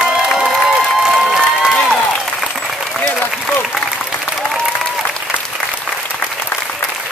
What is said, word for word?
Mierda, chicos.